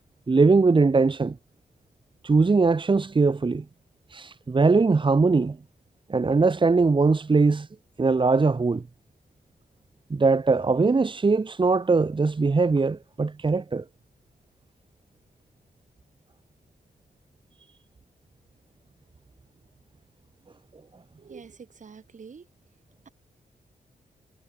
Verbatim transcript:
living with intention, choosing actions carefully, valuing harmony, and understanding one's place in a larger whole. That uh, awareness shapes not uh, just behavior but character. Yes, exactly.